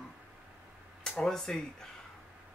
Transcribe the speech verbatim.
I want to say